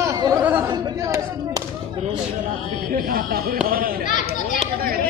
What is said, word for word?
Terus